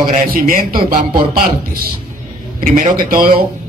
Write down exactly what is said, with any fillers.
Agradecimientos van por partes. Primero que todo,